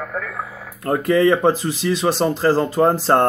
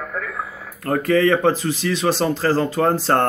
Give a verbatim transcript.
Ok, il n'y a pas de souci. soixante-treize Antoine, ça...